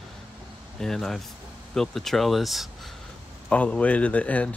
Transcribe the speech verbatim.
and I've built the trellis all the way to the end